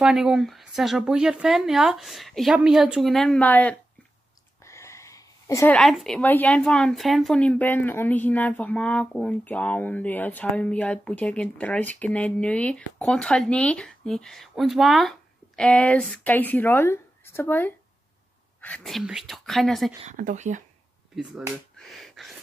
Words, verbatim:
Vereinigung Sascha Burchard-Fan, ja. Ich habe mich dazu genannt, weil es halt einfach, weil ich einfach ein Fan von ihm bin und ich ihn einfach mag und ja, und jetzt habe ich mich halt Burchard dreißig genannt, nö, konnte halt nee, nee. Und zwar, äh, ist Geisi Roll ist dabei. Ach, den möchte doch keiner sehen. Ah, doch, hier. Peace, Leute.